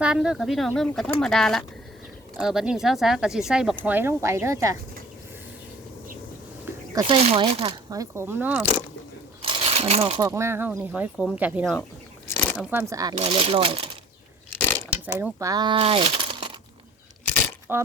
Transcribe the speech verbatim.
สั้นเด้อค่ะพี่น้องเริ่มก็ธรรมดาละเออบัดนี้สาวๆก็สิใส่บักหอยลงไปเด้อจ้ะก็ใส่หอยค่ะหอยขมเนาะมันนอกคอกหน้าเฮานี่หอยขมจ้ะพี่น้องทำความสะอาดแล้วเรียบร้อยใส่ลงไป